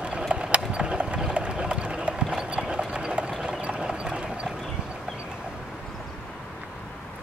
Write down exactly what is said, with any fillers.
(no speech)